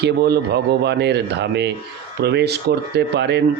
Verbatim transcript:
কেবল ভগবানের ধামে প্রবেশ করতে পারেন।